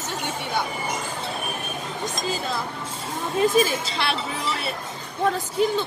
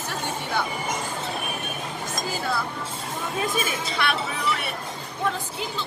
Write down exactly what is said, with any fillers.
있습니다. 좋습니다. 아, 배실이 차 그려요. What a skin look.